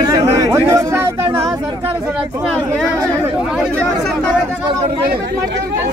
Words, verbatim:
ಒಂದು ವರ್ಷ ಆಯ್ತಣ್ಣ ಸರ್ಕಾರ ರಚನೆ ಆಗಿ